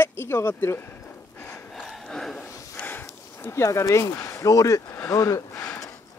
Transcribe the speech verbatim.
息上がってる。息上がる演技。ロール。ロール。